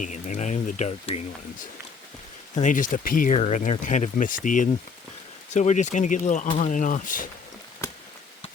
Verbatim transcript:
They're not even the dark green ones. And they just appear and they're kind of misty, and so we're just going to get little on and offs